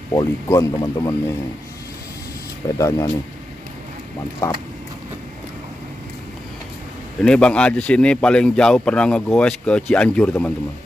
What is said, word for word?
Polygon teman-teman nih sepedanya nih, mantap. Ini Bang Ajis ini paling jauh pernah ngegoes ke Cianjur teman-teman.